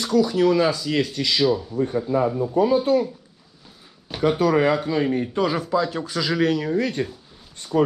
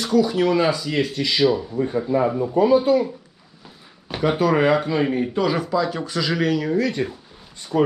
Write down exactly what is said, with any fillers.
С кухни у нас есть еще выход на одну комнату, которая окно имеет тоже в патио, к сожалению. Видите, сколько